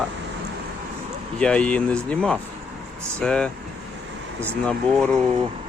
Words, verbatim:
Я її не знімав. Це з набору